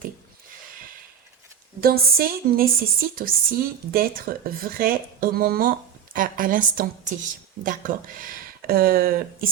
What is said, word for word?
Danser nécessite aussi d'être vrai au moment, à, à l'instant T, d'accord. Euh, il